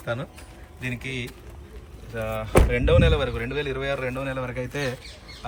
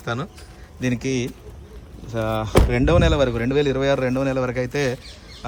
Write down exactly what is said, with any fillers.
తను దీనికి రెండవ నెల వరకు రెండు వేల ఇరవై ఆరు రెండవ నెల వరకు అయితే